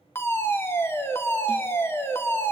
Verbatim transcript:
(no speech)